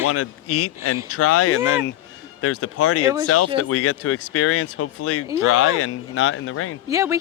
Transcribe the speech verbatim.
want to eat and try, yeah. and then there's the party it itself just... that we get to experience, hopefully dry yeah. and not in the rain. Yeah, we